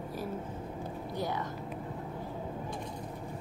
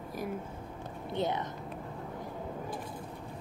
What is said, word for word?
And yeah.